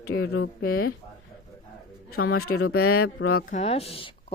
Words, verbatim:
রূপে সমষ্টি রূপে প্রকাশ